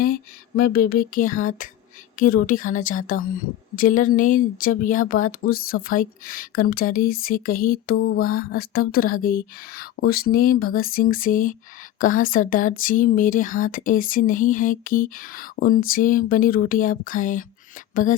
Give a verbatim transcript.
मैं बेबे के हाथ की रोटी खाना चाहता हूँ। जेलर ने जब यह बात उस सफाई कर्मचारी से कही तो वह स्तब्ध रह गई। उसने भगत सिंह से कहा, सरदार जी, मेरे हाथ ऐसे नहीं हैं कि उनसे बनी रोटी आप खाएं। भगत